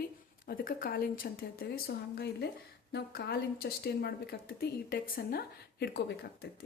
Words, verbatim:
ಅದಕ್ಕೆ ಕಾಲು ಇಂಚ್ ಅಂತ ಹೇಳ್ತೇವೆ. ಸೊ ಹಂಗೆ ಇಲ್ಲೇ ನಾವು ಕಾಲು ಇಂಚ್ ಅಷ್ಟು ಏನು ಮಾಡಬೇಕಾಗ್ತೈತಿ, ಈ ಟೆಕ್ಸನ್ನು ಹಿಡ್ಕೋಬೇಕಾಗ್ತೈತಿ.